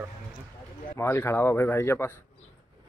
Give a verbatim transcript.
माल खड़ा हुआ भाई भाई के पास।